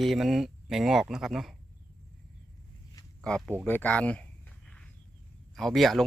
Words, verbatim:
มันไม่งอกนะครับเนาะก็ปลูกโดยการเอาเบี้ยลง